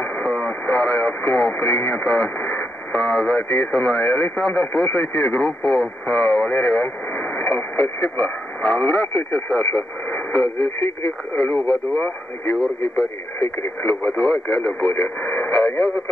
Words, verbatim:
Старый оскол принято, записано. Александр, слушайте группу. Валерий, вам. Спасибо. Здравствуйте, Саша. Здесь Y, Люба два, Георгий Борис. Y, Люба два, Галя Боря. Я